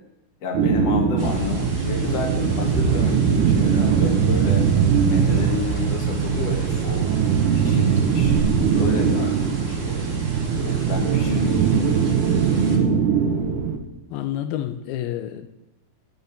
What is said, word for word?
Yani benim aldığım anlam şey zaten fakirden şeylerde böyle meyvelerin yanında satılıyor. Pişirilmiş, böyle tarifmiş. Ben pişirdim. Anladım. Ee,